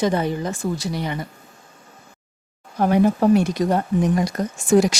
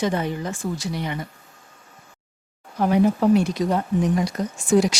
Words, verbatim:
ഒറ്റതായുള്ള സൂചനയാണ്. അവനൊപ്പം ഇരിക്കുക നിങ്ങൾക്ക് സുരക്ഷ